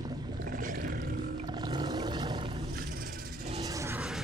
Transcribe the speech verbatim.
(no speech)